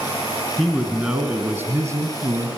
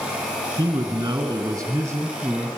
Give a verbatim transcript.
he would know it was his influence